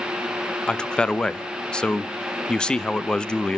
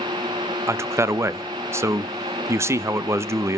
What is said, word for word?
I took that away. So you see how it was Julius